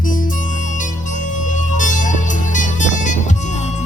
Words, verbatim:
(no speech)